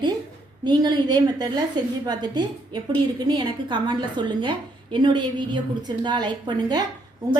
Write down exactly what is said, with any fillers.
நீங்களும் இதே மெத்தடில் செஞ்சு பார்த்துட்டு எப்படி இருக்குன்னு எனக்கு கமெண்டில் சொல்லுங்கள். என்னுடைய வீடியோ பிடிச்சிருந்தா லைக் பண்ணுங்கள். உங்கள்